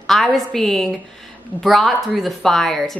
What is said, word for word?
I was being brought through the fire to